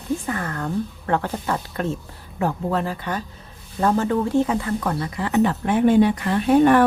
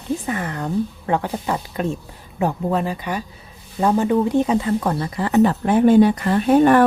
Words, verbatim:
ที่สามเราก็จะตัดกลีบดอกบัวนะคะเรามาดูวิธีการทำก่อนนะคะอันดับแรกเลยนะคะให้เรา